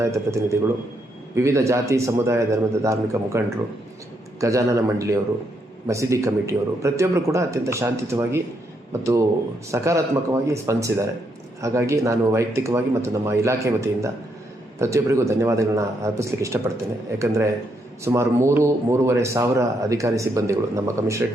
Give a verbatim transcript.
ಪಂಚಾಯತ್ ಪ್ರತಿನಿಧಿಗಳು, ವಿವಿಧ ಜಾತಿ ಸಮುದಾಯ ಧರ್ಮದ ಧಾರ್ಮಿಕ ಮುಖಂಡರು, ಗಜಾನನ ಮಂಡಳಿಯವರು, ಮಸೀದಿ ಕಮಿಟಿಯವರು ಪ್ರತಿಯೊಬ್ಬರು ಕೂಡ ಅತ್ಯಂತ ಶಾಂತಿಯುತವಾಗಿ ಮತ್ತು ಸಕಾರಾತ್ಮಕವಾಗಿ ಸ್ಪಂದಿಸಿದ್ದಾರೆ. ಹಾಗಾಗಿ ನಾನು ವೈಯಕ್ತಿಕವಾಗಿ ಮತ್ತು ನಮ್ಮ ಇಲಾಖೆ ವತಿಯಿಂದ ಪ್ರತಿಯೊಬ್ಬರಿಗೂ ಧನ್ಯವಾದಗಳನ್ನ ಅರ್ಪಿಸಲಿಕ್ಕೆ ಇಷ್ಟಪಡ್ತೇನೆ. ಯಾಕಂದರೆ ಸುಮಾರು ಮೂರು ಮೂರುವರೆ ಸಾವಿರ ಅಧಿಕಾರಿ ಸಿಬ್ಬಂದಿಗಳು ನಮ್ಮ ಕಮಿಷನರೇಟ್